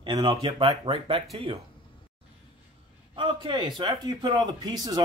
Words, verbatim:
and then I'll get back right back to you. Okay, so after you put all the pieces on